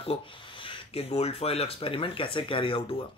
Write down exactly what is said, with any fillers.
को कि gold foil experiment कैसे कैरी आउट हुआ।